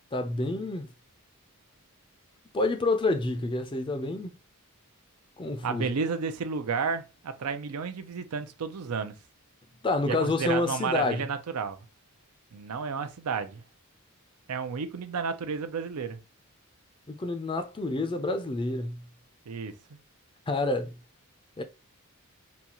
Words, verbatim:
Tá bem. Pode ir pra outra dica, que essa aí tá bem confusa. A beleza desse lugar atrai milhões de visitantes todos os anos. Tá, no caso você é uma cidade. É uma maravilha natural. Não é uma cidade. É um ícone da natureza brasileira. Ícone da natureza brasileira. Isso. Cara, é...